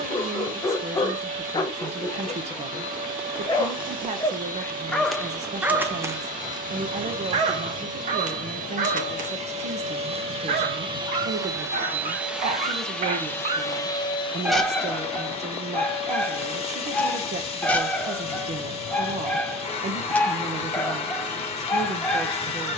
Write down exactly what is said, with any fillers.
Create excursions and attractions in the country together. The queen keep Patsy will recognize as a special chance, and the other girls did not interfere in their friendship except to tease them, occasionally, in a good natured way. Patsy was radiant with delight, and the next day Aunt Jane remarked casually that she did not object to the boy's presence at dinner, at all, and he could come whenever he liked, moving towards the door.